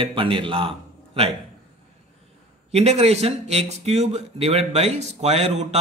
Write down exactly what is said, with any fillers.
பண்ணிடலாம். Right. Integration x cube divided by square root of